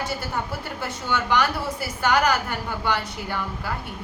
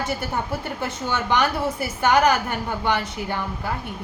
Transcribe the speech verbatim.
तथा पुत्र पशु और बांधवों से सारा धन भगवान श्री राम का ही है।